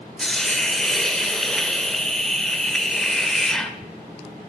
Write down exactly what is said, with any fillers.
(no speech)